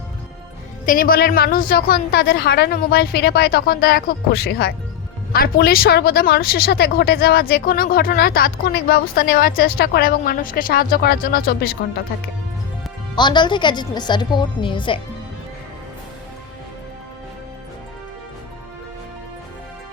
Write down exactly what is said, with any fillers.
তিনি বলেন, মানুষ যখন তাদের হারানো মোবাইল ফিরে পায় তখন তারা খুব খুশি হয়। আর পুলিশ সর্বদা মানুষের সাথে ঘটে যাওয়া যে কোনো ঘটনার তাৎক্ষণিক ব্যবস্থা নেওয়ার চেষ্টা করে এবং মানুষকে সাহায্য করার জন্য চব্বিশ ঘন্টা থাকে। অন্ডাল থেকে অজিত মিশ্রা রিপোর্ট, নিউজ এক।